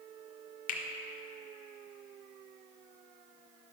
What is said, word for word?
(no speech)